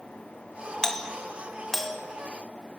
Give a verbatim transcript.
(no speech)